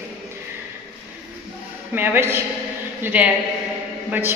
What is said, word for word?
Meia-noite, mulher, bate